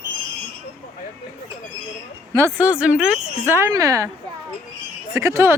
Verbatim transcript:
Nasıl Zümrüt? Güzel mi? Güzel. Sıkı tut.